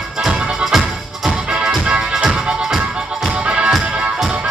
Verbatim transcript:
(no speech)